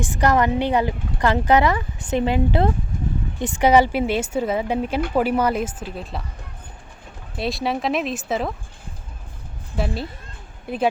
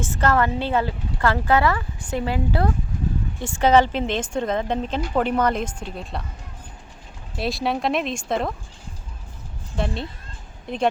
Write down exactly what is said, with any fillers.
ఇసుక అవన్నీ కలిపి కంకర సిమెంటు ఇసుక కలిపింది వేస్తారు కదా, దాని మీకని పొడి మాలు వేస్తారు. ఇట్లా వేసినాకనే తీస్తారు దాన్ని. ఇది